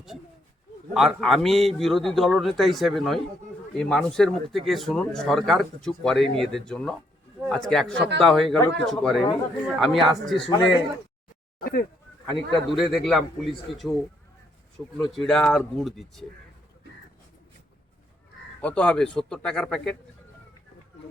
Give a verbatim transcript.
করছি। আর আমি বিরোধী দলনেতা হিসেবে নয়, এই মানুষের মুখ থেকে শুনুন, সরকার কিছু করেনি এদের জন্য। আজকে এক সপ্তাহ হয়ে গেল কিছু করেনি। আমি আসছি শুনে খানিকটা দূরে দেখলাম পুলিশ কিছু শুকনো চিড়া আর গুড় দিচ্ছে। কত হবে? সত্তর টাকার প্যাকেট।